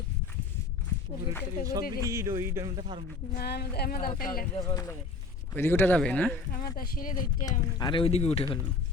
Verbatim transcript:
ওইদিকে উঠে যাবে না? আরে ওইদিকে উঠে ফেলবো।